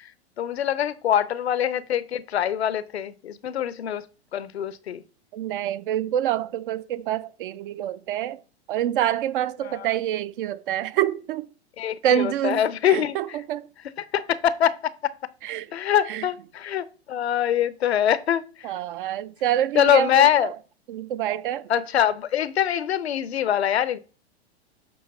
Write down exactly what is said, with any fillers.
तो मुझे लगा कि क्वार्टर वाले हैं थे कि ट्राई वाले थे, इसमें थोड़ी सी मैं कंफ्यूज थी। नहीं, बिल्कुल ऑक्टोपस के पास तीन दिल होते हैं। और इंसान के पास तो पता ही है, हाँ, एक ही होता है। एक ही होता कंजूस। है फिर। हाँ ये तो है। हाँ चलो ठीक चलो है, अब मैं, तुमको बाय। अच्छा अब एकदम एकदम इजी वाला यार,